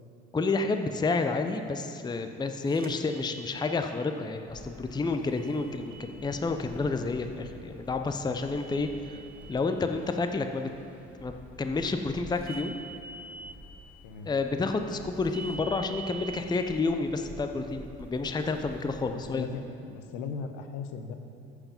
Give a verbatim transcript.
كل دي حاجات بتساعد عادي، بس بس هي مش مش مش حاجه خارقه يعني. اصل البروتين والكرياتين والكل... هي اسمها مكملات غذائيه في الاخر يعني. ده بس عشان انت ايه، لو انت انت في اكلك ما, بت... ما بتكملش البروتين بتاعك في اليوم، آه، بتاخد سكوب بروتين من بره عشان يكمل لك احتياجك اليومي بس بتاع البروتين، ما بيعملش حاجه تانيه اكتر من كده خالص. بس لازم ابقى حاسب ده.